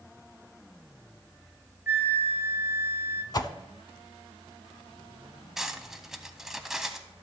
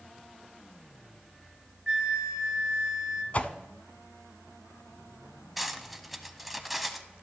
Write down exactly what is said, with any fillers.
(no speech)